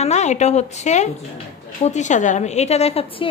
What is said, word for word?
না, এটা হচ্ছে পঁচিশ হাজার। আমি এটা দেখাচ্ছি।